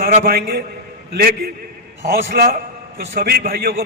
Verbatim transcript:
सारा पाएंगे, लेकिन हौसला जो सभी भाइयों को